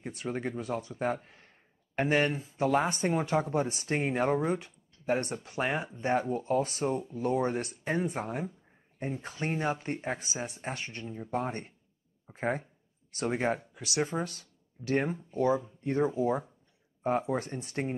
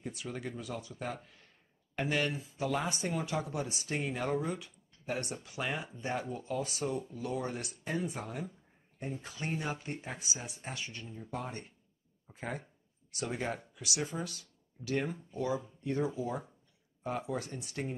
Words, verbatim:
gets really good results with that. And then the last thing I want to talk about is stinging nettle root. That is a plant that will also lower this enzyme and clean up the excess estrogen in your body. Okay? So we got cruciferous, dim, or either or, uh, or in stinging